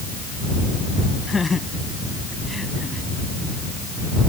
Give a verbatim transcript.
(no speech)